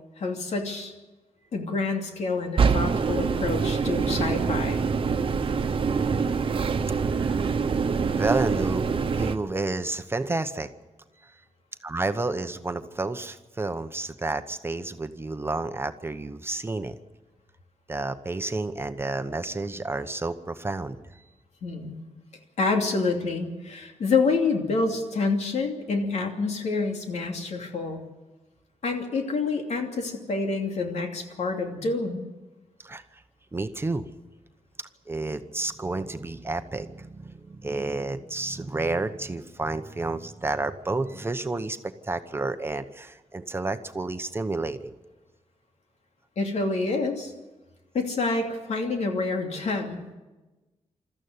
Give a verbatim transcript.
have such a grand scale and a thoughtful approach to sci-fi. Villeneuve is fantastic. Arrival is one of those films that stays with you long after you've seen it. The pacing and the message are so profound. Absolutely. The way it builds tension and atmosphere is masterful. I'm eagerly anticipating the next part of Dune. Me too. It's going to be epic. It's rare to find films that are both visually spectacular and intellectually stimulating. It really is. It's like finding a rare gem.